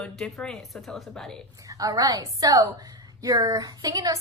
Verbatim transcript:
different, so tell us about it. All right, so you're thinking of